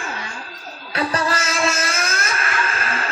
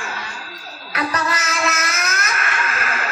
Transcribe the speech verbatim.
Ang pangalan?